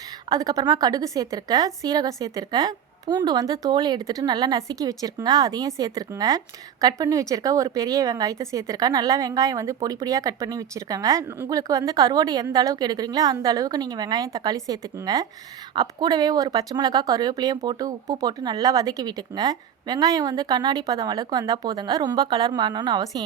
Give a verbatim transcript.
அதுக்கப்புறமா கடுகு சேர்த்துருக்கேன், சீரகம் சேர்த்துருக்கேன், பூண்டு வந்து தோலை எடுத்துகிட்டு நல்லா நசுக்கி வச்சுருக்குங்க, அதையும் சேர்த்துருக்குங்க. கட் பண்ணி வச்சுருக்க ஒரு பெரிய வெங்காயத்தை சேர்த்துருக்கேன். நல்லா வெங்காயம் வந்து பொடி பொடியாக கட் பண்ணி வச்சுருக்கேங்க. உங்களுக்கு வந்து கருவாடு எந்த அளவுக்கு எடுக்கிறீங்களோ அந்த அளவுக்கு நீங்கள் வெங்காயம் தக்காளி சேர்த்துக்குங்க. அப்போ கூடவே ஒரு பச்சை மிளகா கருவேப்பிலையும் போட்டு உப்பு போட்டு நல்லா வதக்கி விட்டுக்குங்க. வெங்காயம் வந்து கண்ணாடி பதம் அளவுக்கு வந்தால் போதுங்க, ரொம்ப கலர் மாறணும்னு அவசியம்